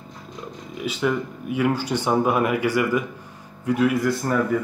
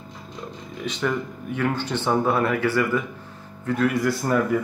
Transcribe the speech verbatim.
işte yirmi üç Nisan'da hani herkes evde video izlesinler diye